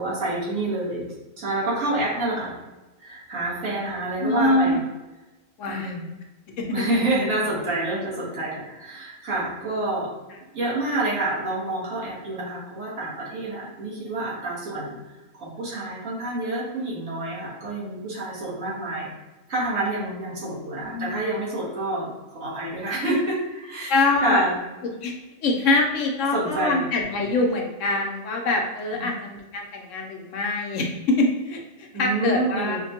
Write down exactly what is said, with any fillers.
อาศัยอยู่ที่นี่เลยใช่แล้วก็เข้าแอปนั่นแหละค่ะหาแฟนหาอะไรก็ว่าไปวันหนึ่งน่าสนใจเริ่มจะสนใจแล้วค่ะก็เยอะมากเลยค่ะลองลองเข้าแอปดูนะคะเพราะว่าต่างประเทศอ่ะนี่คิดว่าอัตราส่วนของผู้ชายค่อนข้างเยอะผู้หญิงน้อยค่ะก็ยังมีผู้ชายโสดมากมายถ้าทางนั้นยังยังโสดอยู่นะแต่ถ้ายังไม่โสดก็ขออภัยด้วยนะก็อีกห้าปีก็ก็วางแผนไว้อยู่เหมือนกันว่าแบบเอออาจจะมีการแต่งงานหรือไม่ถ้าเกิดว่า